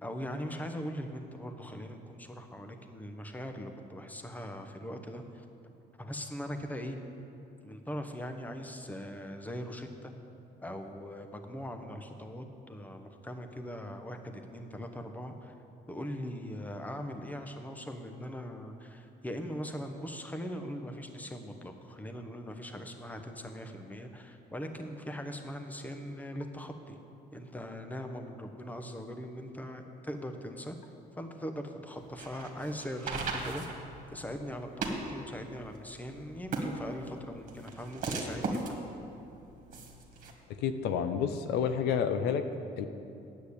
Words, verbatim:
او يعني مش عايز اقول للبنت برضه، خلينا نكون صراحة، ولكن المشاعر اللي كنت بحسها في الوقت ده، فحاسس ان انا كده ايه، من طرف يعني عايز آه، زي روشتة او مجموعة من الخطوات آه، محكمة كده، واحد اتنين تلاتة اربعة، تقول لي آه، اعمل ايه عشان اوصل لان انا، يا اما مثلا بص خلينا نقول مفيش نسيان مطلق، خلينا نقول مفيش حاجة اسمها هتنسى مية في المية، ولكن في حاجة اسمها النسيان آه، للتخطي. انت نعمة من ربنا عز وجل ان انت تقدر تنسى، فانت تقدر تتخطى، فعايز زي الروشتة كده تساعدني على التخطي وتساعدني على النسيان، يمكن في أقل فترة ممكنة، فممكن تساعدني. اكيد طبعا. بص، اول حاجه اقولها لك،